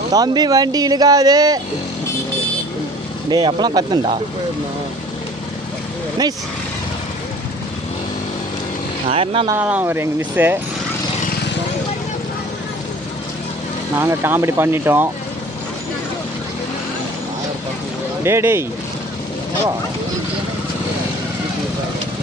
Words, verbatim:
தம்பி வண்டி இழுக்காது. டேய் அப்பெல்லாம் கத்துண்டா. நைஸ். ஆயிரம்னா நல்லா தான் வரும் எங்கள் மிஸ்ஸு. நாங்கள் காமெடி பண்ணிட்டோம். டே டேய்